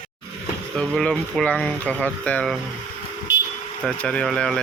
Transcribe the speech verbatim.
Sebelum pulang ke hotel kita cari oleh-oleh.